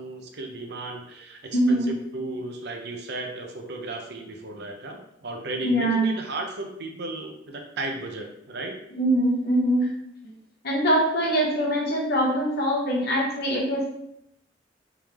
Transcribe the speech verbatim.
skill demand expensive Mhm. tools, like you said, uh, photography before that, huh? Or trading, making Yeah. it hard for people with a tight budget, right? Mhm. Mhm. And software, yes, you mentioned problem solving. Actually, it is